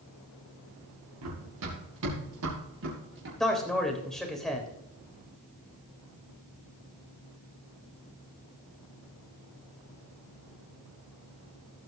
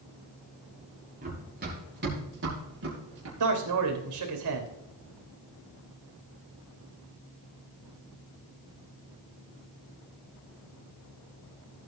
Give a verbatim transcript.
Thar snorted and shook his head.